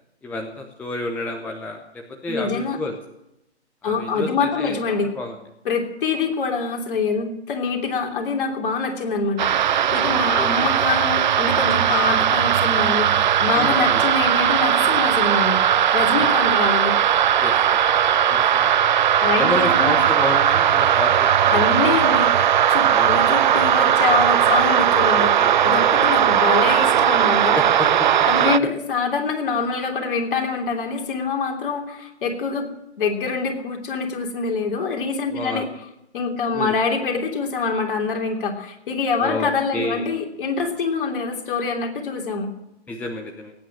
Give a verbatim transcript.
ఇవంతా స్టోరీ ఉండడం వల్ల లేకపోతే ఆ నిజంగా. విజువల్స్, ఆ ఆ! అది విజువల్స్ మాత్రం అయితే నిజమండి. చాలా బాగుంటాయి. ప్రతీదీ కూడా అసలు ఎంత నీట్‌గా అది నాకు బా నచ్చిందనమాట. ఇక మా అమ్మగారు అంటే కొంచెం పాతకాలం సినిమాలు బాగా హ్మ్. నచ్చిందేంటంటే 'నరసింహ' సినిమా అండి. రజనీకాంత్ గారిది. యెస్. యెస్. 'నరసింహ'. అందులో ఆయనదైతే సాంగ్స్ బాగుంటాయి. అందులో సాంగ్స్ గుర్తుపెట్టుకోవాలి. అన్నీ అండి. 'చుట్టూ చుట్టి వచ్చావా' అని సాంగుంటది చూడండి. అదొక్కటి నాకు భలే ఇష్టమనమాట. అదేంటిది సాధారణంగా నార్మల్‌గా కూడా వింటానే ఉంటా గానీ, సినిమా మాత్రం ఎక్కువగా దగ్గరుండి కూర్చొని చూసింది లేదు. రీసెంట్‌గానే బాగుంది. ఇంకా మా హ్మ్. డ్యాడీ పెడితే చూసామనమాట అందరం ఇంకా. ఇక ఎవరు ఓకే. కదలలేదు. అంటే ఇంట్రెస్టింగ్‌గా ఉంది కదా! స్టోరీ అన్నట్టు చూసాము. నిజమే. నిజమే.